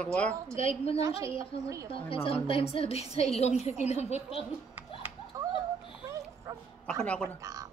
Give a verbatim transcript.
Guide mo lang siya, iyakamot pa. Kasi sometimes sabi sa ilong niya kinamutang. Ako na, ako na.